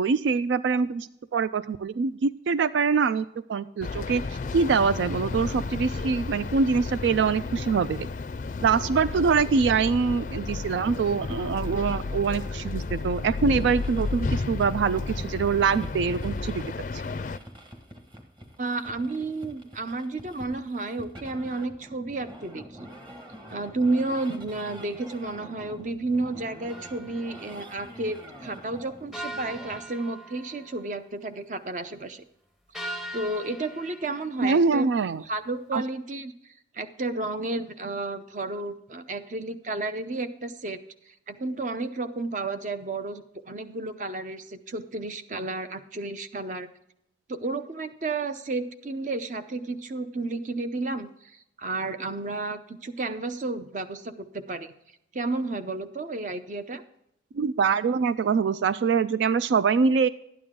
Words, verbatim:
ওই সেই ব্যাপারে আমি তোর সাথে একটু পরে কথা বলি। কিন্তু গিফটের ব্যাপারে না আমি একটু কনফিউজড। ওকে কি দেওয়া যায় বলো? তোর সবচেয়ে বেশি মানে কোন জিনিসটা পেলে অনেক খুশি হবে? লাস্ট বার তো ধর একটা ইয়ারিং দিছিলাম, তো ও ও অনেক খুশি হয়েছে। তো এখন এবার একটু নতুন কিছু বা ভালো কিছু যেটা ওর লাগবে এরকম কিছু দিতে চাচ্ছি। আহ, আমি আমার যেটা মনে হয়, ওকে আমি অনেক ছবি আঁকতে দেখি। আহ, তুমিও আহ, দেখেছো মনে হয়, ও বিভিন্ন জায়গায় ছবি আহ, আঁকে। খাতাও যখন সে পায় ক্লাসের মধ্যেই সে ছবি আঁকতে থাকে খাতার আশেপাশে। তো এটা করলে কেমন হয়, হ্যাঁ একটা হ্যাঁ হ্যাঁ ভালো আস- কোয়ালিটির একটা রঙের আহ, ধরো অ্যাক্রিলিক কালারেরই একটা সেট। এখন তো অনেক রকম পাওয়া যায়, বড় অনেকগুলো কালারের সেট, ছত্রিশ কালার, আটচল্লিশ কালার। তো ওরকম একটা সেট কিনলে সাথে কিছু তুলি কিনে দিলাম, আর আমরা কিছু ক্যানভাসও ব্যবস্থা করতে পারি। কেমন হয় বলো তো এই আইডিয়াটা? দারুণ একটা কথা বলছো। আসলে যদি আমরা সবাই মিলে